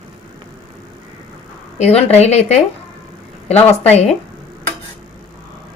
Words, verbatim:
ఇదిగోండి రైలు అయితే ఇలా వస్తాయి.